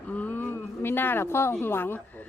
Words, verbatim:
อืมไม่น่าล่ะพ่อหวง